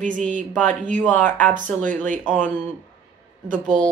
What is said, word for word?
busy, but you are absolutely on the ball